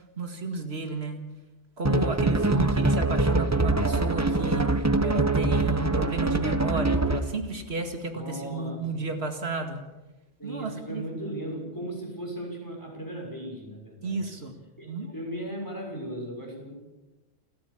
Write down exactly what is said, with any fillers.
nos filmes dele, né? Como aquele filme que ele se apaixona por uma pessoa que ela tem um problema de memória, ela sempre esquece o que aconteceu no, no dia passado. Nossa, é muito lindo, como se fosse a última, a primeira vez, na verdade. Isso. O filme é maravilhoso, eu gosto muito.